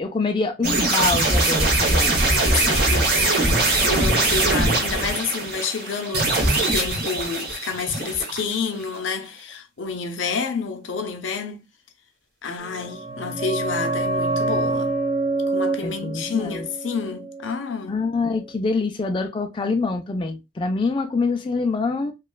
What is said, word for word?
eu comeria um balde agora. Ainda mais assim, vai chegando o tempo ficar mais fresquinho, né? O inverno, outono, inverno. Ai, uma feijoada é muito boa. Com uma pimentinha assim. Ah. Ai, que delícia. Eu adoro colocar limão também. Pra mim, uma comida sem limão